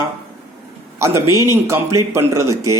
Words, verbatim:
அந்த meaning complete பண்ணுறதுக்கு